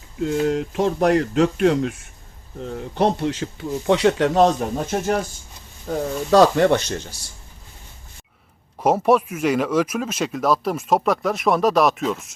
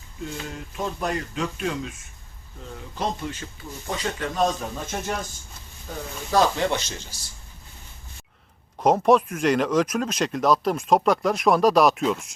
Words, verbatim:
e, torbayı döktüğümüz e, kompu, poşetlerin ağızlarını açacağız. E, dağıtmaya başlayacağız. Kompost yüzeyine ölçülü bir şekilde attığımız toprakları şu anda dağıtıyoruz.